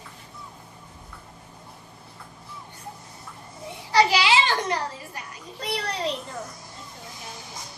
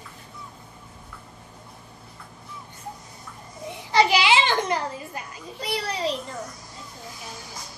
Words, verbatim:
Okay, I don't know this song. Wait, wait, wait, no.